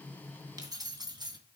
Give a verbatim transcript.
(no speech)